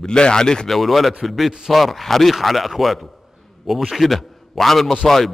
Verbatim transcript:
بالله عليك لو الولد في البيت صار حريق على اخواته ومشكلة وعامل مصايب